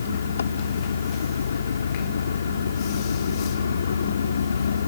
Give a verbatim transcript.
(no speech)